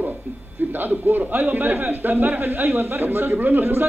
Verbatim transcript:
في اتحاد الكوره ايوه امبارح امبارح ايوه امبارح